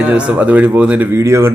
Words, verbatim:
ദിവസം അതുവഴി പോകുന്നതിന്റെ വീഡിയോ